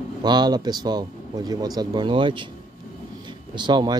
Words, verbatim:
Fala pessoal, bom dia, boa tarde, boa noite. Pessoal, mais